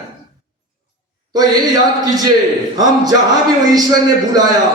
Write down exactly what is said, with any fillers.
तो ये याद कीजिए, हम जहां भी ईश्वर ने बुलाया